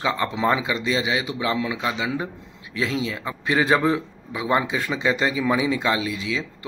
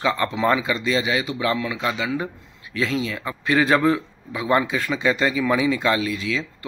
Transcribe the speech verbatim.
का अपमान कर दिया जाए तो ब्राह्मण का दंड यही है। अब फिर जब भगवान कृष्ण कहते हैं कि मणि निकाल लीजिए तो